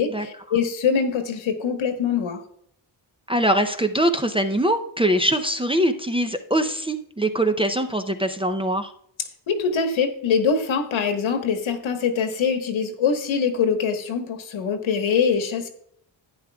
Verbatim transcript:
et D'accord. ce même quand il fait complètement noir. Alors, est-ce que d'autres animaux que les chauves-souris utilisent aussi l'écholocation pour se déplacer dans le noir? Oui, tout à fait. Les dauphins, par exemple, et certains cétacés utilisent aussi l'écholocation pour se repérer et chasser.